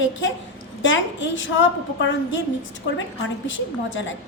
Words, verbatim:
রেখে দেন এই সব উপকরণ দিয়ে মিক্সড করবেন, অনেক বেশি মজা লাগবে।